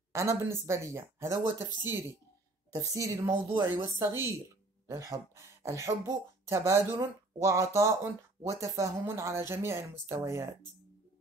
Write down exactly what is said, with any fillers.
أنا بالنسبة لي هذا هو تفسيري تفسيري الموضوعي والصغير للحب. الحب تبادل وعطاء وتفاهم على جميع المستويات.